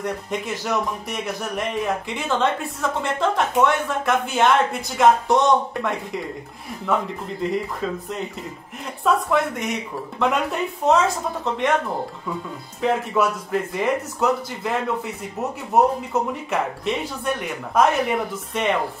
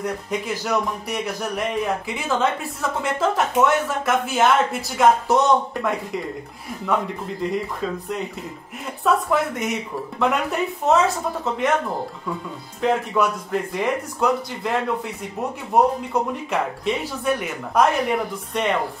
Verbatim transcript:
requeijão, manteiga, geleia. Querida, nós precisa comer tanta coisa. Caviar, petit gâteau. Mas que nome de comida de rico, eu não sei. Essas coisas de rico. Mas nós não tem força pra estar comendo. Espero que gostem dos presentes. Quando tiver meu Facebook, vou me comunicar. Beijos, Helena. Ai, Helena do céu.